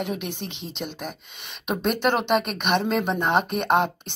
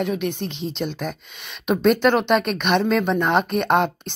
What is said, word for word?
जो देसी घी चलता है, तो बेहतर होता है कि घर में बना के आप